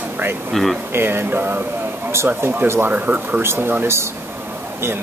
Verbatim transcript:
right? Mm-hmm. And uh, so I think there's a lot of hurt personally on this.